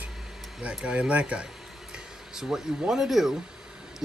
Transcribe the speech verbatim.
that guy and that guy. So what you want to do